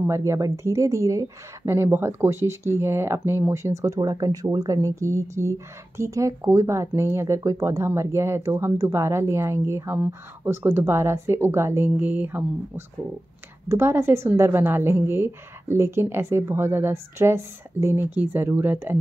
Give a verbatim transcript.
मर गया। बट धीरे धीरे मैंने बहुत कोशिश की है अपने इमोशंस को थोड़ा कंट्रोल करने की कि ठीक है कोई बात नहीं, अगर कोई पौधा मर गया है तो हम दोबारा ले आएंगे, हम उसको दोबारा से उगा लेंगे, हम उसको दोबारा से सुंदर बना लेंगे। लेकिन ऐसे बहुत ज़्यादा स्ट्रेस लेने की ज़रूरत